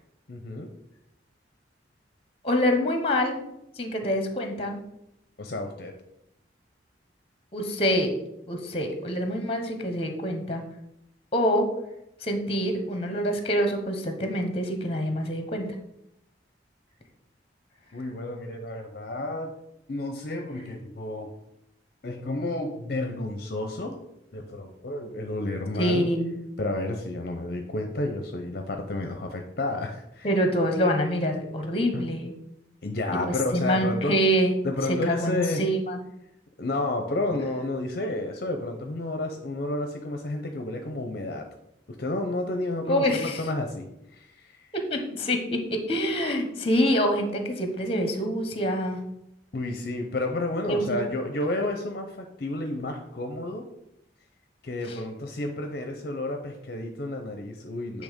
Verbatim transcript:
Oler muy mal sin que te des cuenta. O sea, usted. Usted, usted, oler muy mal sin que se dé cuenta. O sentir un olor asqueroso constantemente sin que nadie más se dé cuenta. Uy, bueno, mire, la verdad, no sé, porque tipo, es como vergonzoso de pronto el, el oler mal, Sí, pero a ver, si yo no me doy cuenta, yo soy la parte menos afectada. pero todos lo van a mirar horrible. Ya, Tipo, pero o este sea, de man pronto, de que se pronto cagó ese, encima. no, pero no, no dice eso, de pronto es un olor, as- un olor así como esa gente que huele como humedad. Usted no, no ha tenido, no Uy, conoce personas así. sí, sí, o gente que siempre se ve sucia. Uy, sí, pero, pero bueno, o sea, yo, yo veo eso más factible y más cómodo que de pronto siempre tener ese olor a pescadito en la nariz. Uy, no.